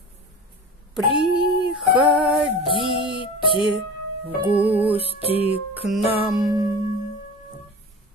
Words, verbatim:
Приходите в гости к нам.